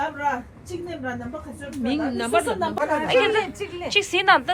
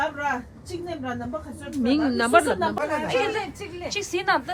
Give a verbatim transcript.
Abra, chicken number, number, number, number, number, number, number, number, number, number, number, number, number, number,